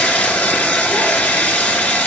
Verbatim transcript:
(no speech)